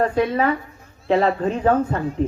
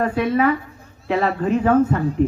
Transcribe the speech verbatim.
असेल ना त्याला घरी जाऊन सांगते.